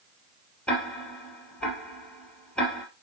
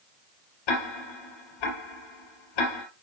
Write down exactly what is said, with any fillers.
(no speech)